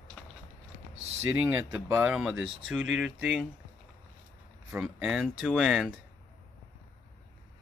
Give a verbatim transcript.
sitting at the bottom of this two liter thing from end to end.